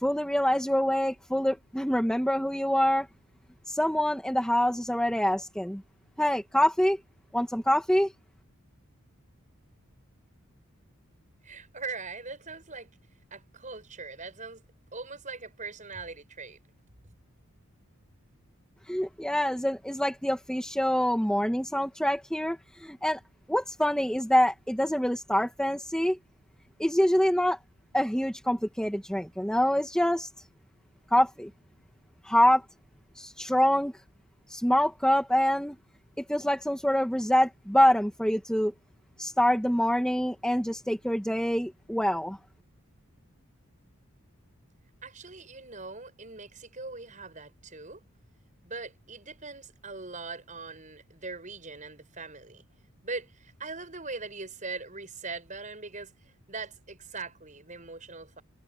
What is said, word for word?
fully realize you're awake, fully remember who you are, someone in the house is already asking, "Hey, coffee? Want some coffee?" All right, that sounds like a culture. That sounds almost like a personality trait. Yes, and it's like the official morning soundtrack here. And what's funny is that it doesn't really start fancy. It's usually not a huge complicated drink, you know? It's just coffee. Hot, strong, small cup, and it feels like some sort of reset button for you to start the morning and just take your day well. Actually, you know, in Mexico we have that too, but it depends a lot on the region and the family. But I love the way that you said reset button because that's exactly the emotional